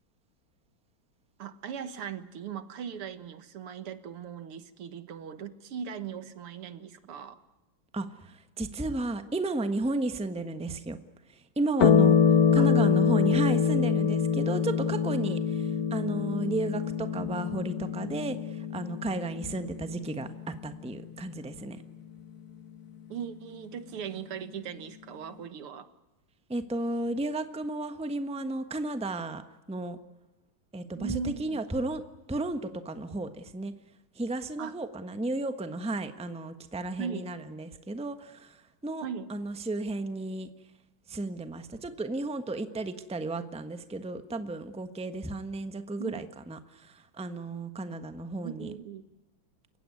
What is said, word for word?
あ、あやさんって今海外にお住まいだと思うんですけれど、どちらにお住まいなんですか？あ、実は今は日本に住んでるんですよ。今はあの神奈川の方に、はい、住んでるんですけど、ちょっと過去にあの留学とかワーホリとかであの海外に住んでた時期があったっていう感じですね。えー、どちらに行かれてたんですか、ワーホリは？えっと留学もワーホリもあのカナダの、えっと場所的にはトロン、トロントとかの方ですね。東のあ、方かな、ニューヨークの、はい、あの北ら辺にはい、なるんですけどの、はい。あの周辺に住んでました。ちょっと日本と行ったり来たりはあったんですけど、多分合計でさんねん弱ぐらいかな、あのカナダの方に